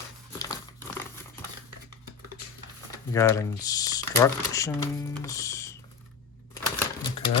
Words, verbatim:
You got instructions. Okay.